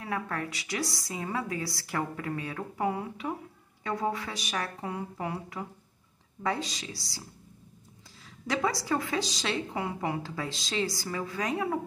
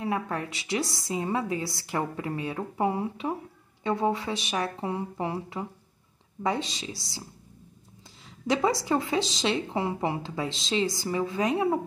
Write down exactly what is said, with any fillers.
E na parte de cima desse, que é o primeiro ponto, eu vou fechar com um ponto baixíssimo. Depois que eu fechei com um ponto baixíssimo, eu venho no